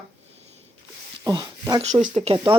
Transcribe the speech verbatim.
О, так щось таке.